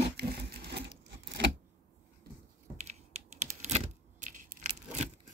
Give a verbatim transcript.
(no speech)